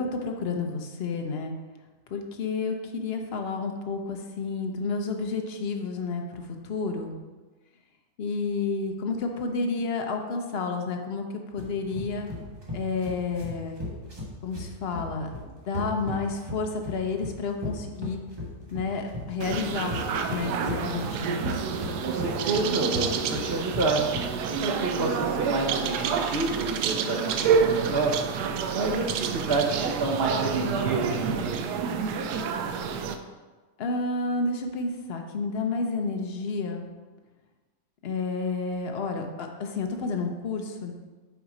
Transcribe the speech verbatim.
Eu tô procurando você, né? Porque eu queria falar um pouco assim dos meus objetivos, né, para o futuro e como que eu poderia alcançá-los, né? Como que eu poderia, é, como se fala, dar mais força para eles para eu conseguir, né, realizar, né, Você colocou para te ajudar. Você já que possa ser mais objetivo, você está tendo processo, quais as atividades que estão mais energia? Ah, deixa eu pensar, que me dá mais energia. É, olha, a- assim, eu tô fazendo um curso